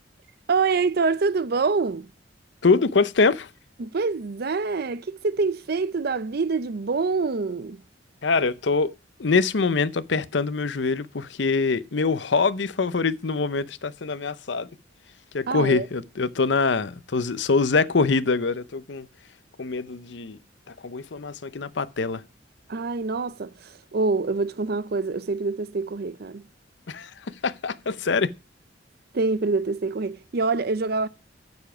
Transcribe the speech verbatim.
Oi, Heitor, tudo bom? Tudo? Quanto tempo? Pois é, o que que você tem feito da vida de bom? Cara, eu tô nesse momento apertando meu joelho porque meu hobby favorito no momento está sendo ameaçado, que é Ah, correr. é? Eu, eu tô na, tô- sou o Zé Corrida agora. Eu tô com, com medo de tá com alguma inflamação aqui na patela. Ai, nossa. Ou, eu vou te contar uma coisa, eu sempre detestei correr, cara. Sério? Sempre detestei correr. E olha, eu jogava.